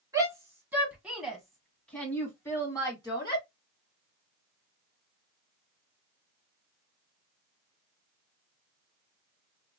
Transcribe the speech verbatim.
Mister Penis, can you fill my donut?